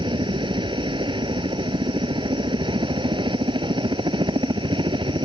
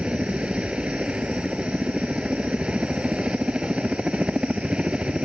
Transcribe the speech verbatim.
(no speech)